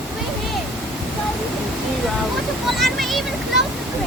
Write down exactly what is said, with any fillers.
We're here. So water fall and we're even closer to it.